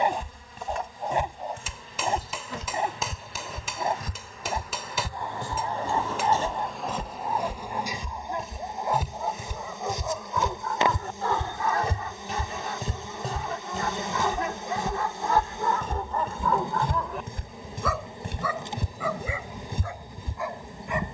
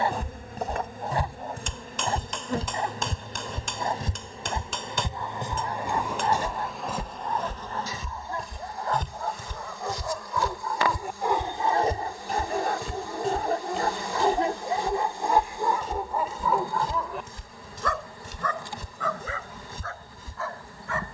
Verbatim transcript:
(no speech)